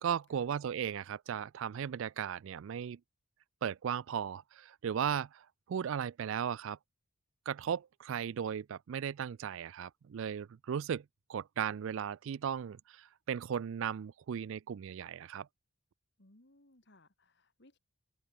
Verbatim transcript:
ก็กลัวว่าตัวเองอะครับจะทำให้บรรยากาศเนี่ยไม่เปิดกว้างพอหรือว่าพูดอะไรไปแล้วอะครับกระทบใครโดยแบบไม่ได้ตั้งใจอะครับเลยรู้สึกกดดันเวลาที่ต้องเป็นคนนำคุยในกลุ่มใหญ่ๆอะครับอืมค่ะวิธี